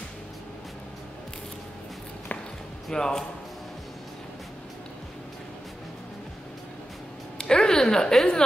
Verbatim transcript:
Yeah. It isn't, it isn't